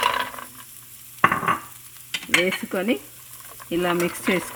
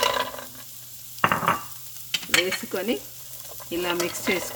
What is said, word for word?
వేసుకొని ఇలా మిక్స్ చేసుకో